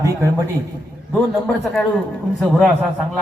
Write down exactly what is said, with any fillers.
कळंबटी दोन नंबरचा खेळाडू उंच भुरा असा चांगला